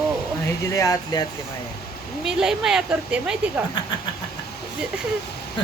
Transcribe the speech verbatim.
हो हे जिले आतले आतले माया मी लय माया करते माहिती का